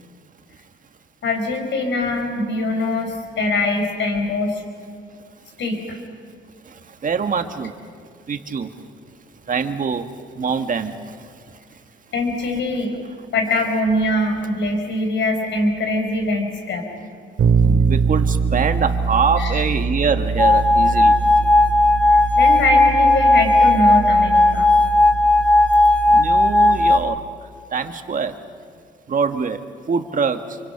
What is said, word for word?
Argentina, Buenos Aires tango stick. Peru Machu Picchu, Rainbow Mountain, And Chile, Patagonia, glaciers and crazy landscape. we could spend half a year here easily. Then finally we head to North America. New York, Times Square, Broadway, food trucks,